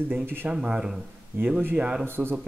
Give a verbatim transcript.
presidente chamaram e elogiaram suas operações.